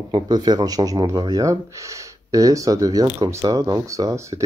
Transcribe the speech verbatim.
On peut faire un changement de variable et ça devient comme ça. Donc ça, c'était